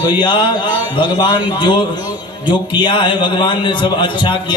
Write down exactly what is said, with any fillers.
भैया भगवान जो जो किया है भगवान ने सब अच्छा किया।